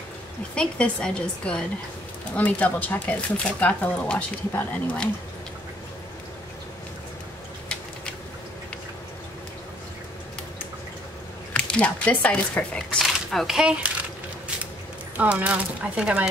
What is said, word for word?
I think this edge is good. But let me double check it since I've got the little washi tape out anyway. No, this side is perfect. Okay. Oh no, I think I might